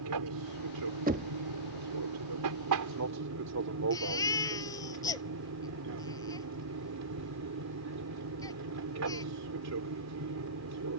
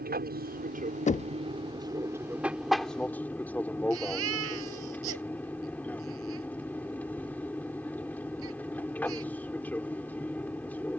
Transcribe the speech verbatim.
Can you switch off? It's not. It's not a mobile. Yeah. Can you switch off?